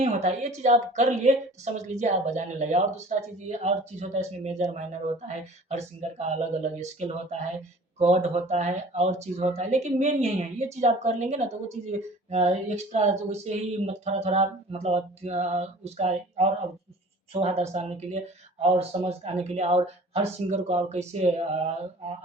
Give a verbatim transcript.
नहीं होता है। ये चीज़ आप कर लिए तो समझ लीजिए आप बजाने लगे। और दूसरा चीज़ ये और चीज़ होता है इसमें मेजर माइनर होता है, हर सिंगर का अलग अलग स्केल होता है, कॉर्ड होता है और चीज़ होता है, लेकिन मेन यही है। ये चीज़ आप कर लेंगे ना तो वो चीज़ एक्स्ट्रा तो उससे ही थोड़ा थोड़ा मतलब उसका और शोभा दर्शाने के लिए और समझ आने के लिए और हर सिंगर को और कैसे